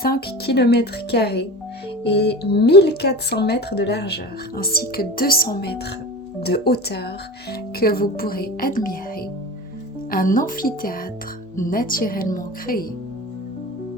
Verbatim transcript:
cinq kilomètres carrés et mille quatre cents mètres de largeur, ainsi que deux cents mètres de hauteur que vous pourrez admirer, un amphithéâtre naturellement créé